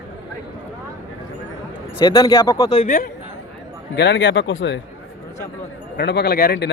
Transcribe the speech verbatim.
సేద్యానికి ఏ పక్క వస్తుంది, ఇది గెలానికి ఏ పక్క వస్తుంది? రెండు పక్కల గ్యారెంటీ.